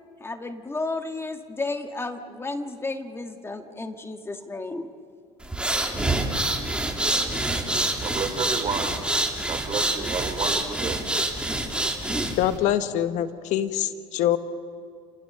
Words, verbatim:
Have a glorious day of Wednesday wisdom in Jesus' name. God bless everyone. God bless you. Have a wonderful day. God bless you. Have peace, joy.